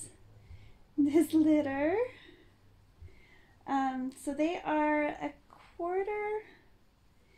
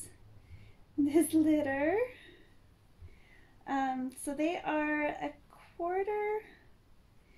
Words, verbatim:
this litter. Um, so they are a quarter